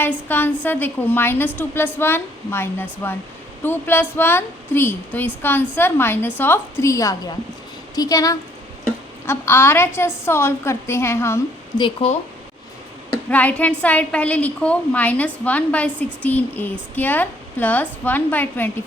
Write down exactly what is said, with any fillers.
इसका आंसर देखो minus two plus one minus one, two plus one three, तो इसका आंसर माइनस ऑफ थ्री आ गया। ठीक है ना। अब आर एच एस सॉल्व करते हैं हम। देखो राइट हैंड साइड पहले लिखो minus one by sixteen A square plus one by twenty